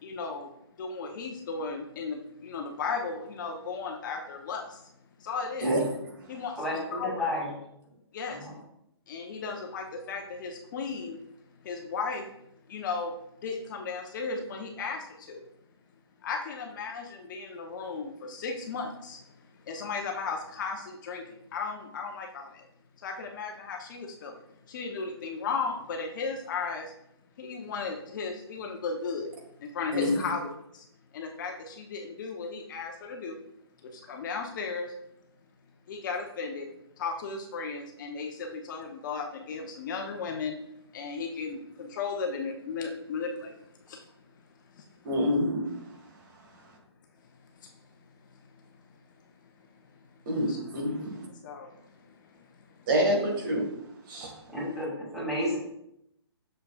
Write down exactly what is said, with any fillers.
you know, doing what he's doing in the, you know, the Bible, you know, going after lust. That's all it is. He wants to, yes. And he doesn't like the fact that his queen, his wife, you know, didn't come downstairs when he asked her to. I can imagine being in the room for six months and somebody's at my house constantly drinking. I don't I don't like all that. So I can imagine how she was feeling. She didn't do anything wrong, but in his eyes, he wanted his he wanted to look good in front of his colleagues. And the fact that she didn't do what he asked her to do, which is come downstairs, he got offended, talked to his friends, and they simply told him to go out and get him some younger women, and he can control them and manipulate them. Mm-hmm. Mm-hmm. So, sad but true. It's, a, it's amazing.